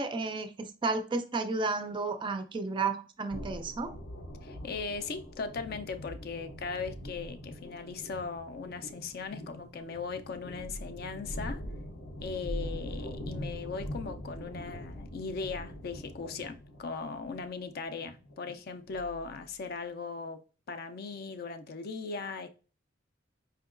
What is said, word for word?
eh, Gestalt te está ayudando a equilibrar justamente eso? Eh, sí, totalmente, porque cada vez que, que finalizo una sesión es como que me voy con una enseñanza, eh, y me voy como con una idea de ejecución, como una mini tarea. Por ejemplo, hacer algo para mí durante el día,